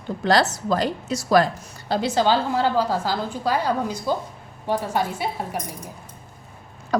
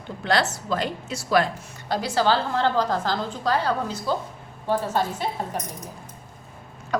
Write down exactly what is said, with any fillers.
तो plus Y square. अभी सवाल हमारा बहुत आसान हो चुका है, अब हम इसको बहुत आसानी से हल कर लेंगे।